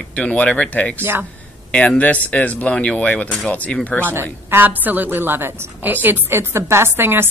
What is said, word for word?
doing whatever it takes. Yeah. And this is blowing you away with the results, even personally. Love it. Absolutely love it. Awesome. It's it's the best thing I